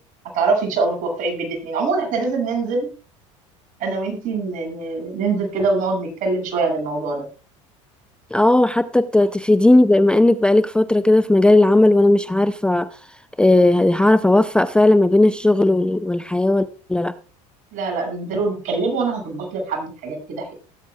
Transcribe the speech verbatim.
هتعرفي ان شاء الله توفقي بين الاثنين. عموما احنا لازم ننزل انا وانتي ن- ن- ننزل كده ونقعد نتكلم شويه عن الموضوع ده. اه، حتى ت- تفيديني بما انك بقالك فترة كده في مجال العمل وانا مش عارفة آه، هعرف اوفق فعلا ما بين الشغل وال- والحياة ولا لا. لا لا، ننزلوا نتكلموا وانا هظبط لك حبه حاجات كده حلوه.